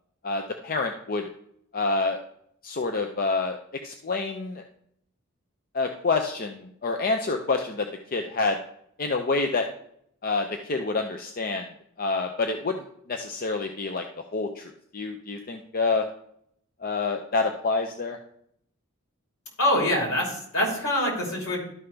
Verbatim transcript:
uh, the parent would uh, sort of uh, explain a question or answer a question that the kid had in a way that uh, the kid would understand, uh, but it wouldn't necessarily be like the whole truth. Do you do you think uh, uh, that applies there? Oh yeah, that's that's kind of like the situation